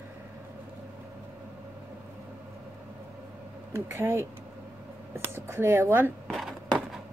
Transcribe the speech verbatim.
Okay, it's the clear one.